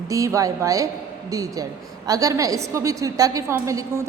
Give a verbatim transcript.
D Y bye D Z. अगर मैं इसको भी थीटा की फॉर्म में लिखूँ